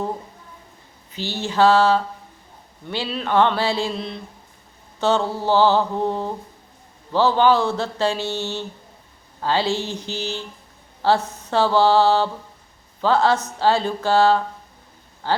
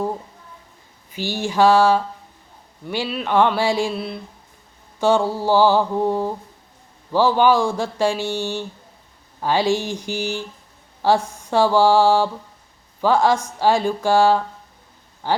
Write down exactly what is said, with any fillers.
فيها من عمل ترضاه ووعدتني عليه الثواب فأسألك